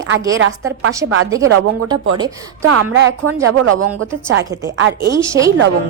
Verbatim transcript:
আগে রাস্তার পাশে বাঁ দিকে লবঙ্গটা পড়ে, তো আমরা এখন যাব লবঙ্গতে চা খেতে। আর এই সেই লবঙ্গ।